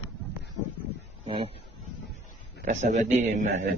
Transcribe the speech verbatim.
อ๋อก็สวัสดีใหม่เลย